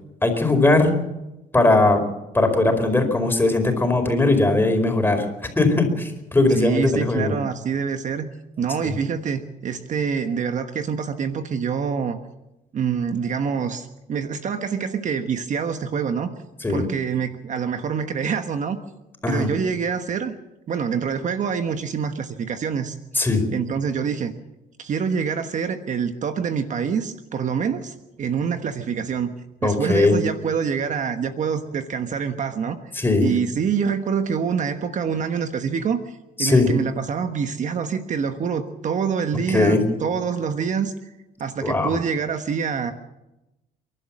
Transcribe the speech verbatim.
Hay que jugar para, para poder aprender cómo usted se siente cómodo primero y ya de ahí mejorar progresivamente Sí, en el sí, claro, juego. así debe ser. No, y fíjate, este, de verdad que es un pasatiempo que yo, mm, digamos, me- estaba casi casi que viciado a este juego, ¿no? Sí. Porque me- a lo mejor me creas o no, pero yo Ajá. llegué a hacer, bueno, dentro del juego hay muchísimas clasificaciones. Sí. Entonces yo dije, quiero llegar a ser el top de mi país, por lo menos en una clasificación. Ok. Después de eso ya puedo llegar a, ya puedo descansar en paz, ¿no? Y Sí. sí, yo recuerdo que hubo una época, un año en específico, en el que me la Sí. pasaba viciado así, te lo juro, todo el Ok. día, todos los días, hasta que pude Wow. llegar así a,